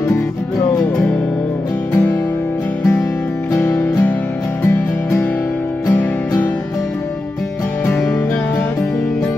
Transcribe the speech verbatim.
(no speech)